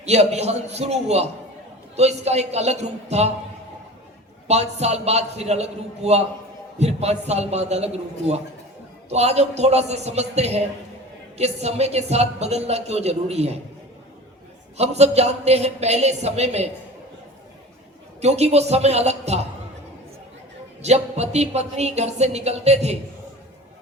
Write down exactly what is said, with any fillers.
ये अभियान शुरू हुआ तो इसका एक अलग रूप था, पांच साल बाद फिर अलग रूप हुआ, फिर पांच साल बाद अलग रूप हुआ। तो आज हम थोड़ा सा समझते हैं कि समय के साथ बदलना क्यों जरूरी है। हम सब जानते हैं पहले समय में, क्योंकि वो समय अलग था, जब पति पत्नी घर से निकलते थे